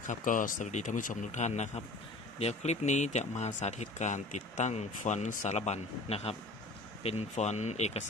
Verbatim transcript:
ครับก็สวัสดีท่านผู้ชมทุกท่านนะครับเดี๋ยวคลิปนี้จะมาสาธิตการติดตั้งฟอนต์สารบัญนะครับเป็นฟอนต์เอกส